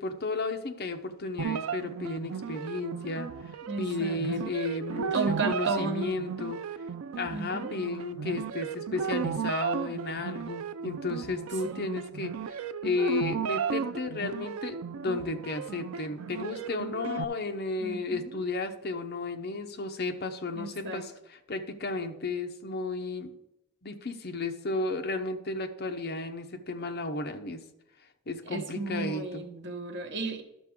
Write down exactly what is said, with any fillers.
por todo lado dicen que hay oportunidades, pero piden experiencia, piden eh, mucho conocimiento, ajá, piden que estés especializado en algo. Entonces tú tienes que eh, meterte realmente donde te acepten, te guste o no, en, eh, estudiaste o no en eso, sepas o no sepas, Exacto. prácticamente es muy difícil. Eso realmente la actualidad en ese tema laboral es, es Es complicadito. muy duro. Y